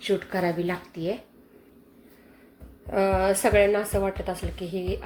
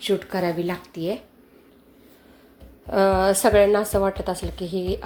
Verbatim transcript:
Shoot करावी लागते. सगळ्यांना असं वाटत असेल की ही